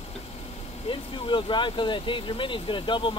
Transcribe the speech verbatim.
in two-wheel drive because that Taser Mini is going to double my